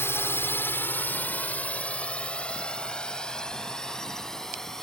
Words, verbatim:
(no speech)